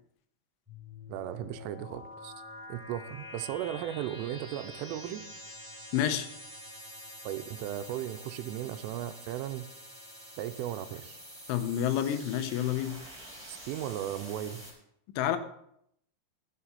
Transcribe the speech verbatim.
لا لا ما بحبش الحاجات دي خالص اطلاقا. بس اقول لك على حاجه حلوه، بما انت بتلعب بتحب ببجي. ماشي. طيب انت فاضي نخش جيمين؟ عشان انا فعلا بقالي كتير ما بلعبهاش. طب يلا بينا، ماشي يلا بينا. ستيم ولا موبايل؟ تعال.